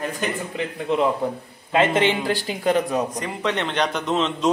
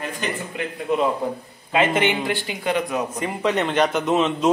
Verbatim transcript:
प्रयत्न करू आपण. काहीतरी इंटरेस्टिंग करत जाऊ आपण. सिंपल आहे म्हणजे आता दोन दोन